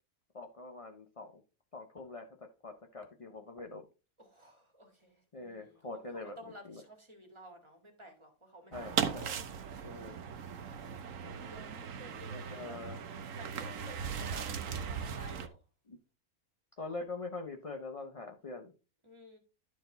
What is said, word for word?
ออกก็ประมาณสองสองทุ่มแล้วแต่กว่าจะกลับไปกินผมก็ไม่รู้โอเคเออโหดกันเลยแบบต้องรับผิดชอบชีวิตเราอะเนาะไม่แปลกหรอกว่าเขาไม่ตอนแรกก็ไม่ค่อยมีเพื่อนก็ต้องหาเพื่อน